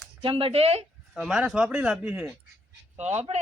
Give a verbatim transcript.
ચમ બટે મારા સોપડી લાવી છે સોપડી